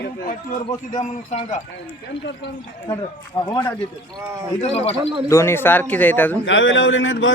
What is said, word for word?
दोन्ही सारखीच आहेत अजून.